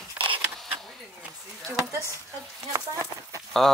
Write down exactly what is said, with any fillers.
We didn't even see that. Do you want this? Uh,